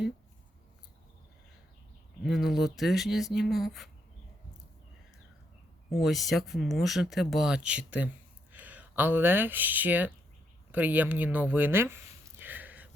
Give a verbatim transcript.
Минулого тижня знімав. Ось, як ви можете бачити. Але ще приємні новини.